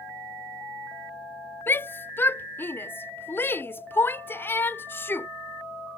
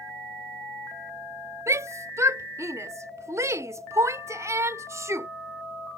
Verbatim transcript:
Mister Penis, please point and shoot.